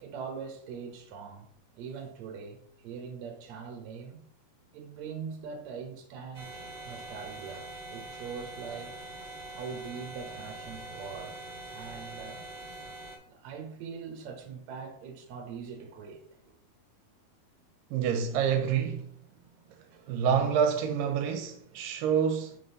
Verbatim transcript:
It always stayed strong. Even today, hearing that channel name, it brings that instant nostalgia. It shows like how deep the connections was, and uh, I feel such impact. It's not easy to create. Yes, I agree. Long lasting memories shows